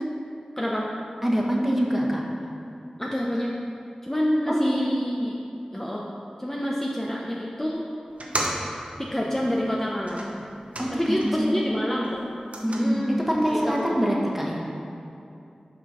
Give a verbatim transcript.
Kenapa? Ada pantai juga, Kak. Ada banyak, cuman Oh. masih heeh, cuman masih jaraknya itu tiga jam dari kota Malang. Oh, Tapi tiga dia jam. posisinya di Malang kok. Mhm, itu pantai selatan berarti, Kak, ya?